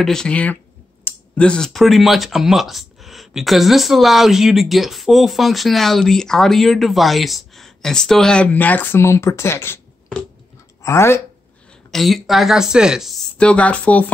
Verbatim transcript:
edition here, this is pretty much a must because this allows you to get full functionality out of your device and still have maximum protection. Alright? And you, like I said, still got full functionality.